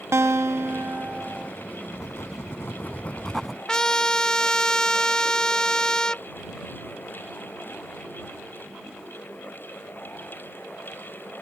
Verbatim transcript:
(no speech)